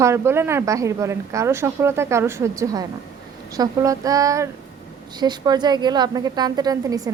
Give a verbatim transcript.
ঘর বলেন আর বাহির বলেন, কারো সফলতা কারো সহ্য হয় না। সফলতার শেষ পর্যায়ে গেলেও আপনাকে টানতে টানতে নিচে